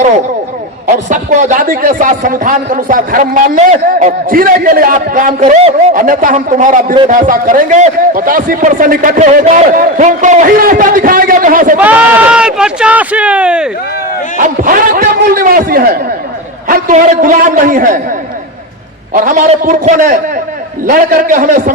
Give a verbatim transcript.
और सबको आजादी के साथ संविधान के अनुसार धर्म मानने और जीने के लिए आप काम करो, अन्यथा हम तुम्हारा विरोध ऐसा करेंगे पचासी परसेंट इकट्ठे होकर तुमको वही रास्ता दिखाएंगे जहां से पचासी। हम भारत के मूल निवासी हैं, हम तुम्हारे गुलाम नहीं हैं और हमारे पुरखों ने लड़ करके हमें